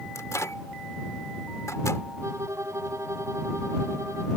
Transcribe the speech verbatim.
(no speech)